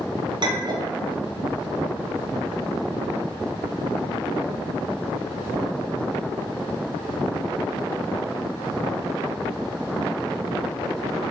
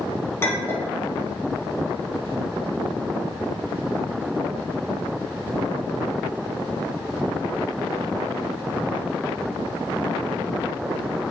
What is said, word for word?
(no speech)